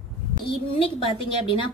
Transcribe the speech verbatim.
இன்னைக்கு பாத்தீங்க அப்படின்னா